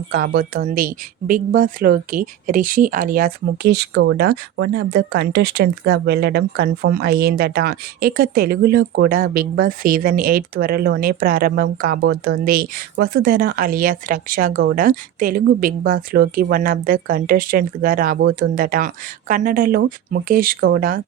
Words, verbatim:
కాబోతోంది. Big బాస్లోకి Rishi alias Mukesh కూడా one of the కంటెస్టెంట్స్గా వెళ్లడం కన్ఫర్మ్ అయ్యిందట. ఇక తెలుగులో కూడా బిగ్ బాస్ సీజన్ ఎయిట్ త్వరలోనే ప్రారంభం కాబోతోంది. వసుధర అలియాస్ రక్ష Gowda Telugu big బాస్లోకి one of the కంటెస్టెంట్స్గా రాబోతుందట. కన్నడలో ముఖేష్ గౌడ,